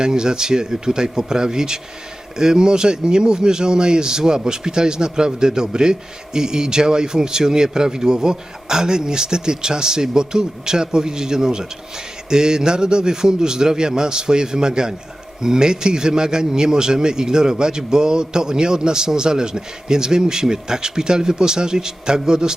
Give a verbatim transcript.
organizację tutaj poprawić. Może nie mówmy, że ona jest zła, bo szpital jest naprawdę dobry i, i działa i funkcjonuje prawidłowo, ale niestety czasy, bo tu trzeba powiedzieć jedną rzecz. Narodowy Fundusz Zdrowia ma swoje wymagania. My tych wymagań nie możemy ignorować, bo to nie od nas są zależne. Więc my musimy tak szpital wyposażyć, tak go dostarczyć.